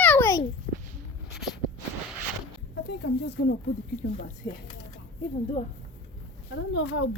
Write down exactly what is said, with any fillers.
I think I'm just gonna put the cucumbers here, even though I don't know how